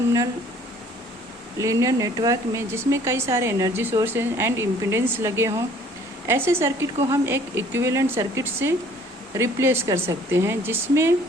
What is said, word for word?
linear network में जिसमें कई सारे एनर्जी सोर्सेज एंड इम्पीडेंस लगे हों, ऐसे सर्किट को हम एक इक्विवेलेंट सर्किट से रिप्लेस कर सकते हैं, जिसमें